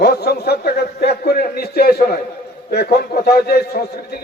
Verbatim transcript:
ঘর সংসারটাকে ত্যাগ করে নিশ্চয় এসো নাই। এখন কথা হচ্ছে সংস্কৃতি